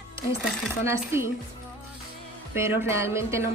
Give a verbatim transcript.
estas que son así, pero realmente no